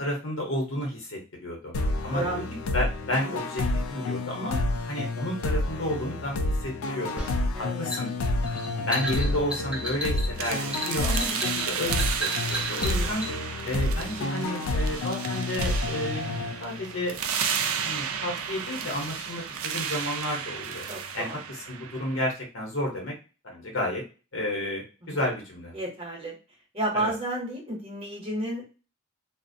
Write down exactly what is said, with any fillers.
tarafında olduğunu hissettiriyordu. Ama Yani ben ben objektifim diyordu ama, hani, onun tarafında olduğunu ben hissettiriyordu. "Haklısın, ben yerinde olsam böyle hissederdim." diyor ama sonuçta öyle hissettiriyordu. O yüzden, eee, bence, hani, eee, bazen de, eee, sadece, hani, tavsiye değil de anlaşılmak istediğim zamanlar da oluyor. Yani, "Haklısın, bu durum gerçekten zor." demek bence gayet, eee, Hı hı. güzel bir cümle. Yeterli. Ya, Evet. bazen değil mi dinleyicinin